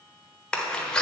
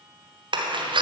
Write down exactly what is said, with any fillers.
(no speech)